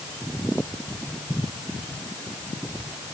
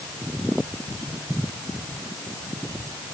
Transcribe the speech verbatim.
(no speech)